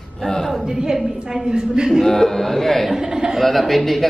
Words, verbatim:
Tak tahu, jadi habit saya sebenarnya. Ha, kan? Kalau nak pendekkan